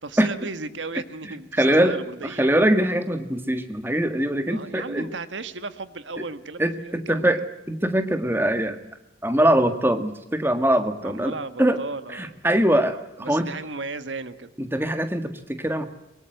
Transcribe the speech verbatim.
تفصيله بيزك قوي يعني خلي بالك خلي بالك دي حاجات ما تتنسيش من الحاجات القديمه دي. انت اه يا عم انت فاكر هتعيش لي بقى في حب الاول والكلام ده. انت انت فاكر انت فاكر يعني عمال على بطال، تفتكر عمال على بطال؟ عمال لا. على بطال اه. ايوه. هو بس انت دي حاجه مميزه يعني وكده. انت في حاجات انت بتفتكرها